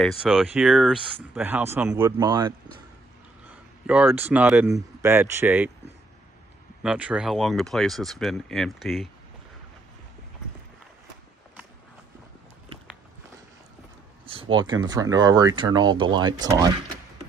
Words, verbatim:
Okay, so here's the house on Woodmont. Yard's not in bad shape. Not sure how long the place has been empty. Let's walk in the front door. I've already turned all the lights on.